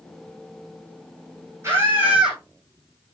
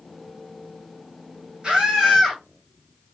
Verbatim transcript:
(no speech)